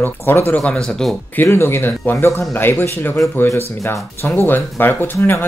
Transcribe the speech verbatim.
걸어 들어가면서도 귀를 녹이는 완벽한 라이브 실력을 보여줬습니다. 정국은 맑고 청량한